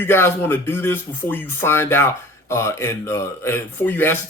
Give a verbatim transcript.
You guys want to do this before you find out uh, and, uh, and before you ask